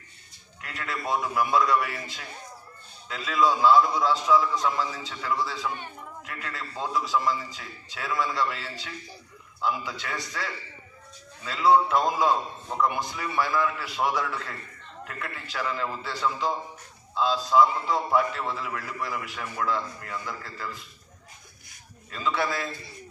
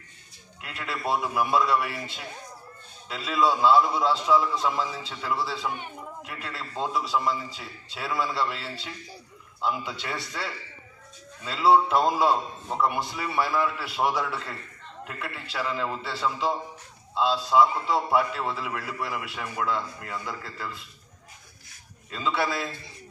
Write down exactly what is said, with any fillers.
TTD board మెంబర్గా వేయించి ఢిల్లీలో నాలుగు రాష్ట్రాలకు సంబంధించి తెలుగుదేశం టీటీడీ బోర్డుకు సంబంధించి చైర్మన్గా వేయించి అంత చేస్తే నెల్లూరు టౌన్లో ఒక ముస్లిం మైనారిటీ సోదరుడికి టికెట్ ఇచ్చారనే ఉద్దేశంతో ఆ సాకుతో పార్టీ వదిలి వెళ్ళిపోయిన విషయం కూడా మీ అందరికీ తెలుసు. ఎందుకని